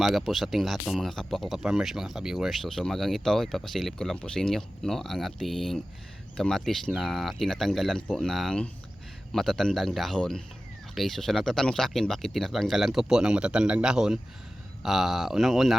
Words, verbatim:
Maga po sa ating lahat ng mga kapwa ko ka-farmers, mga ka-viewers. So, so magang ito, ipapasilip ko lang po sa inyo, no, ang ating kamatis na tinatanggalan po ng matatandang dahon. Okay, so sa nagtatanong sa akin bakit tinatanggalan ko po ng matatandang dahon, uh, unang-una